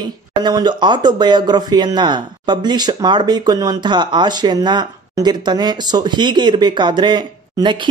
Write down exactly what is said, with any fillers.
ತನ್ನ ಒಂದು ಆಟೋಬಯೋಗ್ರಫಿಯನ್ನ ಪಬ್ಲಿಷ್ ಮಾಡಬೇಕು ಅನ್ನುವಂತಹ ಆಶೆಯನ್ನ ಹೊಂದಿರ್ತಾನೆ. ಸೊ ಹೀಗೆ ಇರಬೇಕಾದ್ರೆ ನಖಿಲ್